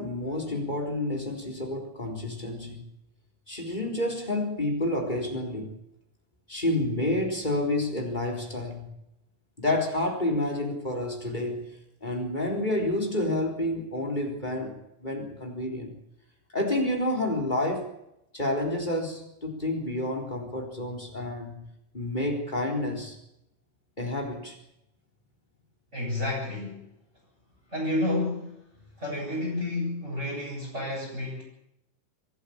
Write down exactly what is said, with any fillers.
Most important lessons is about consistency. She didn't just help people occasionally, she made service a lifestyle. That's hard to imagine for us today, and when we are used to helping only when, when convenient. I think you know how life challenges us to think beyond comfort zones and make kindness a habit. Exactly. And you know, her ability really inspires me